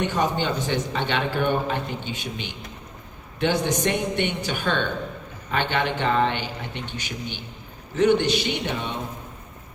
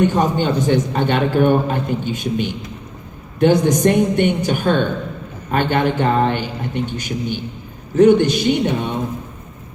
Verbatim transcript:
He calls me up and says, I got a girl I think you should meet. Does the same thing to her. I got a guy I think you should meet. Little did she know